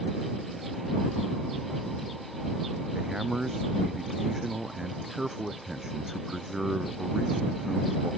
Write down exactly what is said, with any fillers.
The hammers need occasional and careful attention to preserve original tone quality.